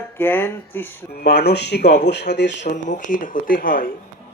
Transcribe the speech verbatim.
জ্ঞান মানসিক অবসাদের সম্মুখীন হতে হয়